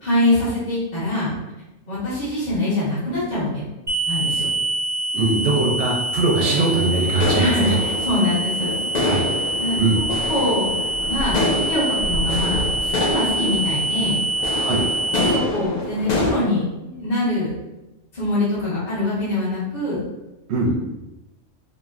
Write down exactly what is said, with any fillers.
反映させていったら、私自身の絵じゃなくなっちゃうわけなんですよ。うん、どころか、プロが素人になりかわっちゃいますね。そうなんです。うん、うん。向こうは絵を描くのが、まあ、好きは好きみたいで、はい。けどこう、全然プロになるつもりとかがあるわけではなく、うん。